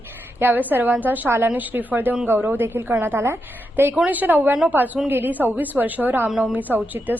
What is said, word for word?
यावेळी सर्वांचा शाल आणि श्रीफळ देऊन गौरव देखील करण्यात आला. तर एकोणीसशे नव्याण्णव पासून गेली सव्वीस वर्ष रामनवमीचं औचित्य